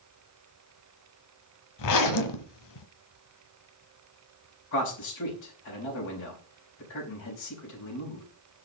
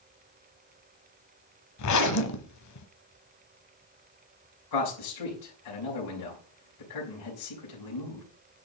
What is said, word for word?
Across the street, at another window, the curtain had secretively moved.